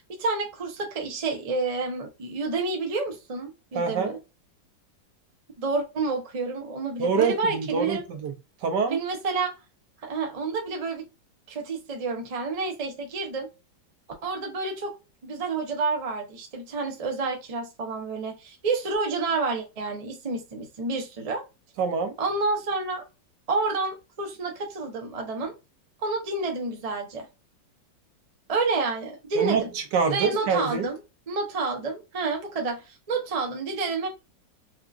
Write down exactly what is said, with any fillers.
Bir tane kursa ka şey, emm, Udemy'yi biliyor musun? He Udemy. he. Doğru mu okuyorum onu bile Doğru Böyle var ya okudun, doğru kelimeleri okudun. Tamam. Hani mesela he he, onda bile böyle bir kötü hissediyorum kendimi. Neyse işte girdim. Orada böyle çok güzel hocalar vardı. İşte bir tanesi Özer Kiraz falan böyle. Bir sürü hocalar var yani. İsim isim isim bir sürü. Tamam. Ondan sonra oradan kursuna katıldım adamın. Onu dinledim güzelce. Öyle yani. Ve Dinledim not çıkardın ve not kendin. aldım. Not aldım. He, bu kadar. Not aldım. Dinledim.